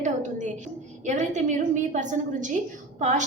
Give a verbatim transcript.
అవుతుంది. ఎవరైతే మీరు మీ పర్సన్ గురించి పాస్ట్